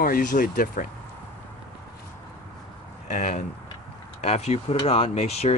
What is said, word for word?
are usually different. And after you put it on, make sure